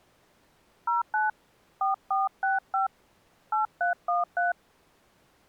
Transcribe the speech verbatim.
(no speech)